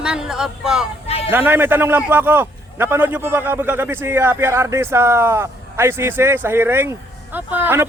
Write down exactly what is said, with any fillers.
Manloob po. Nanay, may tanong lang po ako. Napanood niyo po ba kagabi si uh, P R R D sa I C C, sa hearing? Opo. Ano